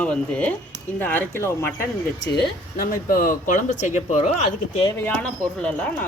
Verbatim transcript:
வந்து இந்த அரை கிலோ மட்டன் வச்சு நம்ம இப்போ குழம்பு செய்ய போகிறோம். அதுக்கு தேவையான பொருளெல்லாம் நான்